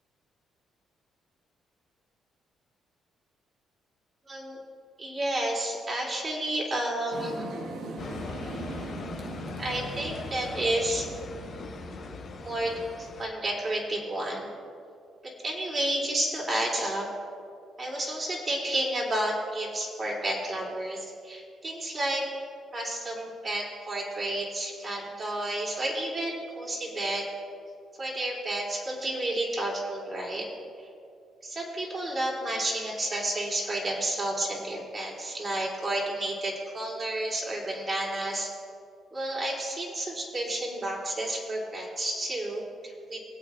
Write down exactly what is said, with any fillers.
Well, yes, actually, um, I think that is more on decorative one. But anyway, just to add up, I was also thinking about gifts for pet lovers. Things like custom pet portraits, cat toys, or even cozy bed for their pets could be really thoughtful, right? Some people love matching accessories for themselves and their pets, like coordinated collars or bandanas. Well, I've seen subscription boxes for pets too, with